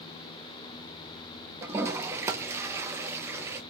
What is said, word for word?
(no speech)